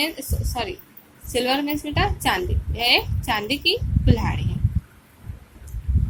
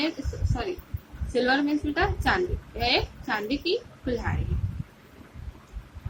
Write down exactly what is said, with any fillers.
Sorry silver means बेटा चांदी, ये चांदी की कुल्हाड़ी है।